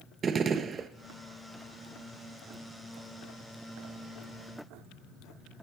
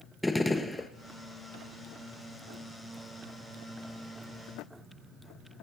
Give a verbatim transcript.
(no speech)